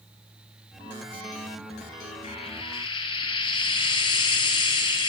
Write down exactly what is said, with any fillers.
(no speech)